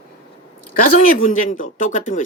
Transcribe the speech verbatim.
가정의 분쟁도 똑같은 것이